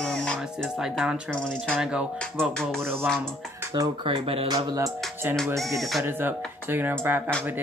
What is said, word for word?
a little more. It's just like Donald Trump when he trying to go vote vote with Obama. Lil Curry better level up. Shannon Wills get the feathers up. Taking them right back with